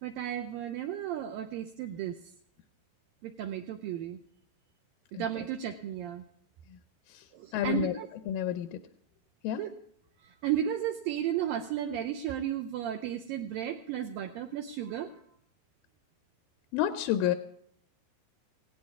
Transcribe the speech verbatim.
But I've uh, never uh, tasted this with tomato puree, tomato chutney, yeah. I would And never, because I can never eat it. Yeah? and because I stayed in the hostel, I'm very sure you've uh, tasted bread plus butter plus sugar. Not sugar.